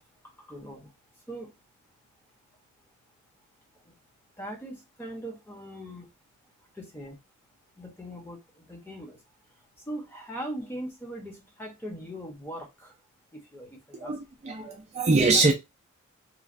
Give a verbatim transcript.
you know. So that is kind of um, what to say, the thing about the gamers. So have games ever distracted your work? If you if I ask. Yes, it